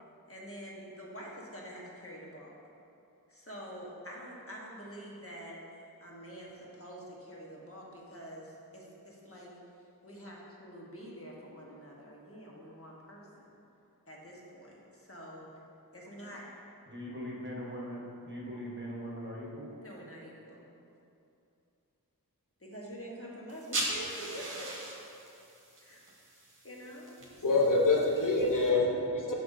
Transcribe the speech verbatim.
and then the wife is going to have to carry the ball. So I don't, I don't believe that a man's supposed to carry the ball, because it's, it's like we have to be there for one another. Again, we're one person at this point. So it's not. Do you believe men and women? Do you believe men and women are equal? No, we're not equal. Because you didn't come from us. You know. Well, if that's the case, then.